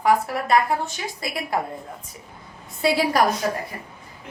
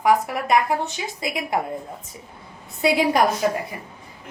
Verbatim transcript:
First colour দেখানো শেষ, second কালারে যাচ্ছে। সেকেন্ড কালারটা দেখেন,